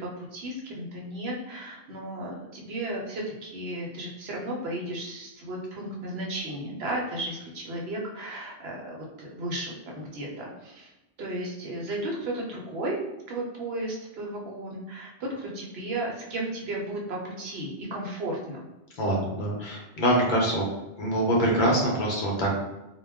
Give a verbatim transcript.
по пути, с кем-то нет, но тебе всё-таки ты же всё равно поедешь в свой пункт назначения, да, даже если человек, э, вот вышел там где-то. То есть, э, зайдут кто-то другой в твой поезд, в твой вагон, тот, кто тебе с кем тебе будет по пути и комфортно. Ладно, да. Да, мне кажется, вот было бы прекрасно просто вот так